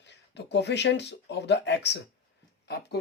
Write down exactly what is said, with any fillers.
तो coefficients of the x आपको